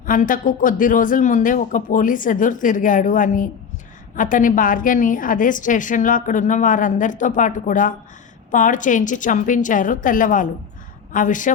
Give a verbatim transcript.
అంతకు కొద్ది రోజుల ముందే ఒక పోలీస్ ఎదురు తిరిగాడు అని, అతని భార్యని అదే స్టేషన్లో అక్కడున్న వారందరితో పాటు కూడా పాడు చేయించి చంపించారు తెల్లవాళ్ళు. ఆ విషయం